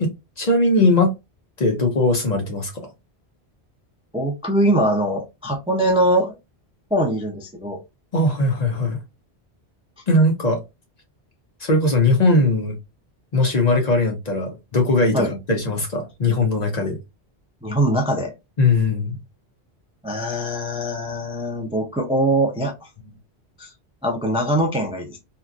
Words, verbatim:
え、ちなみに今ってどこ住まれてますか？僕、今、あの、箱根の方にいるんですけど、あ、はいはいはい。え、なんか、それこそ日本、もし生まれ変わりになったら、どこがいいとはい。かあったりしますか、日本の中で。日本の中で。うん。あー、僕、お、いや、あ、僕、長野県がいいです。